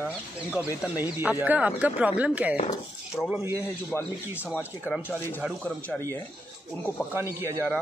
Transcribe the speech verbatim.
उनका वेतन नहीं दिया जा रहा है। आपका प्रॉब्लम क्या है? प्रॉब्लम ये है जो वाल्मीकि समाज के कर्मचारी, झाड़ू कर्मचारी है, उनको पक्का नहीं किया जा रहा।